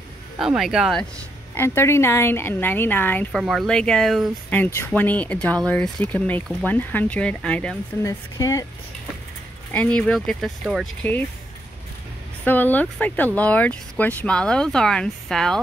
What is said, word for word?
Oh my gosh. And thirty-nine ninety-nine for more Legos, and twenty dollars. You can make one hundred items in this kit, and you will get the storage case. So it looks like the large Squishmallows are on sale.